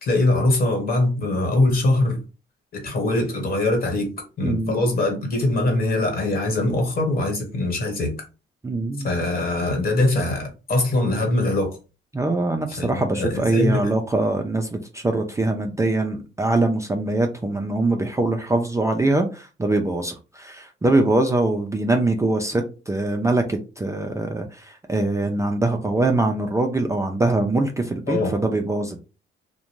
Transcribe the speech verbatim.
تلاقي العروسة بعد أول شهر اتحولت اتغيرت عليك. م، مم. خلاص بقى تجي في دماغها إن هي لأ، هي عايزة المؤخر وعايزة مش عايزاك. مم. فده دافع أصلا لهدم العلاقة. اه انا بصراحة بشوف اي فإزاي من علاقة الناس بتتشرط فيها ماديا اعلى مسمياتهم ان هم بيحاولوا يحافظوا عليها، ده بيبوظها. ده بيبوظها وبينمي جوه الست آه، ملكة آه، آه، ان عندها قوامة عن الراجل او عندها ملك في البيت، اه فده بيبوظ